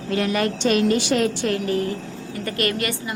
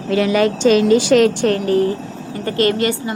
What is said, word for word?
వీడియోని లైక్ చేయండి, షేర్ చేయండి. ఇంతకేం చేస్తున్నాం